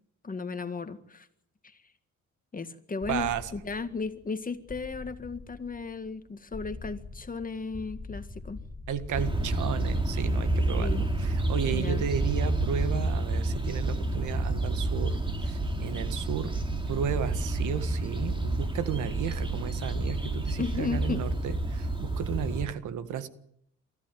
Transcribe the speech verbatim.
cuando me enamoro. Eso, qué bueno. Pasa. Ya me, me hiciste ahora preguntarme el- sobre el calzone clásico. El calzone, sí, no hay que probarlo. Sí, Oye, y yo te ya. diría, prueba, a ver si tienes la oportunidad, anda al sur. En el sur, prueba sí o sí. Búscate una vieja como esa amiga que tú te hiciste acá en el norte. Búscate una vieja con los brazos